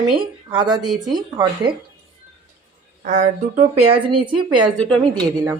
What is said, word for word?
আমি আদা দিয়েছি অর্ধেক, আর দুটো পেঁয়াজ নিয়েছি, পেঁয়াজ দুটো আমি দিয়ে দিলাম।